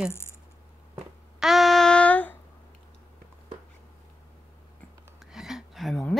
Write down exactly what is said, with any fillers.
아 잘 먹네.